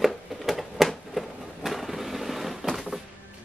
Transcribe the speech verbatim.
(no speech)